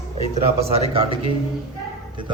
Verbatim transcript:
ਇਸ ਤਰ੍ਹਾਂ ਆਪਾਂ ਸਾਰੇ ਕੱਢ ਕੇ